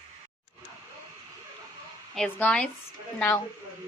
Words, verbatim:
Yes guys, now